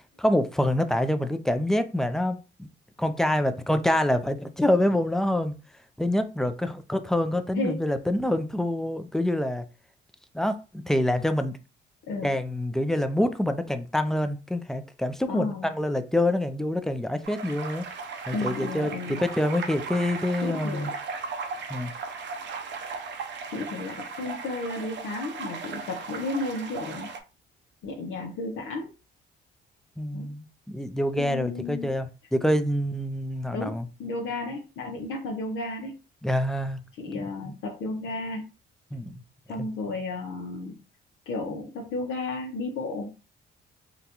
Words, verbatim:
Có một phần nó tạo cho mình cái cảm giác mà nó con trai, và con trai là phải chơi mấy môn đó hơn. Thứ nhất rồi có có thương có tính, kiểu như là tính hơn thua, kiểu như là đó thì làm cho mình Ừ. càng kiểu như là mood của mình nó càng tăng lên, cái, khả- cái cảm xúc Ờ. của mình nó tăng lên, là chơi nó càng vui, nó càng giỏi stress nhiều nữa. Còn chị chị chơi chị có chơi mấy cái cái cái um, ừ. Chị thì lại không chơi buổi sáng mà chị tập những cái môn kiểu nhẹ nhàng thư giãn. Ừ. Yoga rồi chị có chơi không, chị có um, hoạt động Đúng, không? yoga đấy, đang định nhắc là yoga đấy. Dạ. Chị ờ, tập yoga Ừ. xong rồi ờ, kiểu tập yoga đi bộ